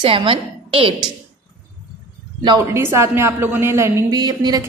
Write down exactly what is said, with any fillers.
Seven eight. Loudly साथ में आप लोगों ने लर्निंग भी अपनी रखी